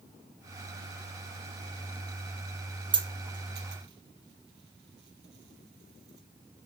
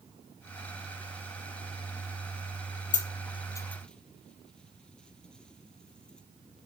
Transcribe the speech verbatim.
(no speech)